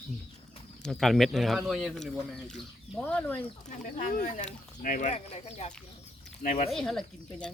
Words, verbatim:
ต้องการเม็ดเลยครับหน่วยยังคือหน่วยบ่แม่ให้กินบ่หน่วยในทางหน่วยนั้นในวัดในวัด